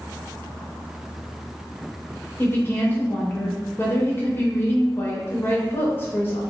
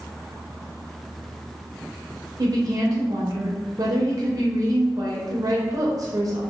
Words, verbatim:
He began to wonder whether he could be reading quite the right books for his own